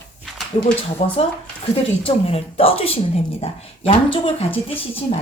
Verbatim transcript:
요걸 접어서 그대로 이쪽 면을 떠주시면 됩니다. 양쪽을 같이 뜨시지 말고